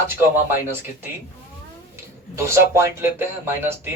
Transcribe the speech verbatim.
पांच comma minus के तीन। दूसरा पॉइंट लेते हैं माइनस तीन